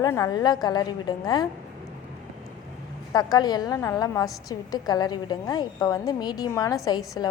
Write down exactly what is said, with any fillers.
நல்லா கிளறி விடுங்க. தக்காளி எல்லாம் நல்லா மசிச்சு விட்டு கிளறி விடுங்க. இப்போ வந்து மீடியமான சைஸில்